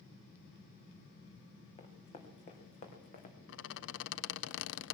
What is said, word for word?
(no speech)